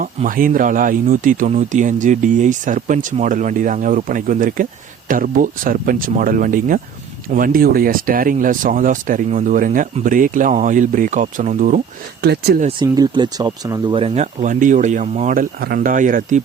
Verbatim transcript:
மஹிந்திராவில் ஐநூற்றி தொண்ணூற்றி அஞ்சு டிஐ சர்பஞ்ச் மாடல் வண்டி தாங்க விற்பனைக்கு வந்திருக்கு. டர்போ சர்பஞ்ச் மாடல் வண்டிங்க. வண்டியுடைய ஸ்டேரிங்கில் சாதா ஸ்டேரிங் வந்து வருங்க. பிரேக்கில் ஆயில் பிரேக் ஆப்ஷன் வந்து வரும். கிளச்சில் சிங்கிள் கிளச் ஆப்ஷன் வந்து வருங்க. வண்டியுடைய மாடல் ரெண்டாயிரத்தி